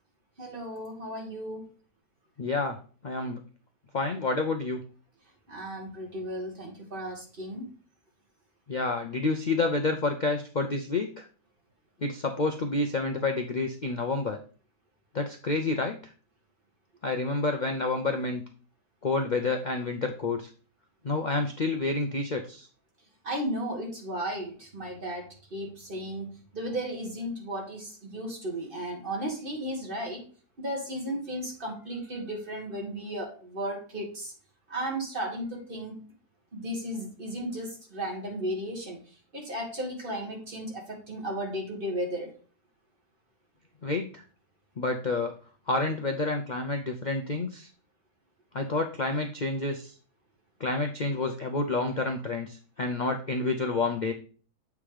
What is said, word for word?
Hello, how are you? Yeah, I am fine. What about you? I'm pretty well, thank you for asking. Yeah, did you see the weather forecast for this week? It's supposed to be seventy-five degrees in November. That's crazy, right? I remember when November meant cold weather and winter coats. Now I am still wearing t-shirts. I know it's wild. My dad keeps saying the weather isn't what it used to be, and honestly, he's right. The season feels completely different when we uh, were kids. I'm starting to think this is isn't just random variation. It's actually climate change affecting our day-to-day weather. Wait, but uh, aren't weather and climate different things? I thought climate changes climate change was about long-term trends and not individual warm days.